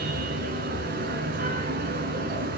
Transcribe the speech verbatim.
(no speech)